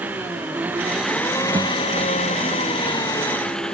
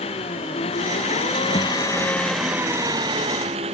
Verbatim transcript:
(no speech)